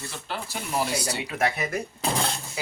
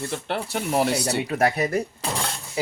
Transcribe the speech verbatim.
ভিতরটা হচ্ছে non stick. আমি একটু দেখাই দিই।